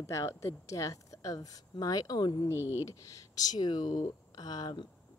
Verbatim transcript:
about the death of my own need to um,